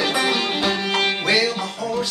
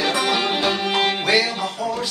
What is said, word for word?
(no speech)